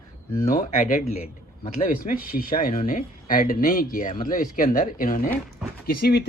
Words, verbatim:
no added lead, मतलब इसमें शीशा इन्होंने ऐड नहीं किया है, मतलब इसके अंदर इन्होंने किसी भी